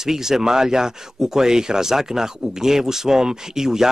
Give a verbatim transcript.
svih zemalja u koje ih razagnah u gnjevu svom i u